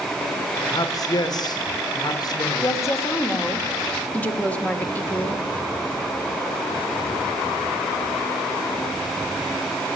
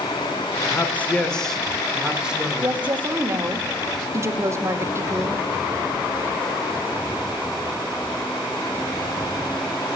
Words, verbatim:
Perhaps yes, perhaps no. Yes, yes, or no? Interposed Margaret eagerly.